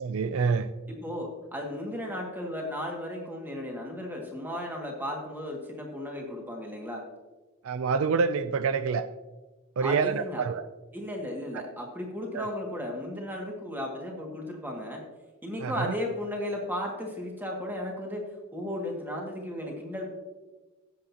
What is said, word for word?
சரி. அ. இப்போ அது முந்தின நாட்கள் வ நாள் வரைக்கும் என்னுடைய நண்பர்கள் சும்மாவே நம்மள பார்க்கும்போது ஒரு சின்ன புன்னகை குடுப்பாங்க இல்லைங்களா? ஆமா. அது கூட இன்னைக்கு இப்ப கிடைக்கல. ஒரு அது ஏளன இல்லங்க. பார்வை. இல்ல, இல்ல, இல்ல, இல்ல. அப்படி அ. குடுக்குறவங்க கூட முந்தின நாள் வரைக்கும் அப்படிதான் குடுத்துருப்பாங்க. இன்னைக்கும் ஆஹ. அதே புன்னகையில பார்த்து சிரிச்சா கூட எனக்கு வந்து, ஓ! நேத்து நடந்ததுக்கு இவங்க என்ன கிண்டல்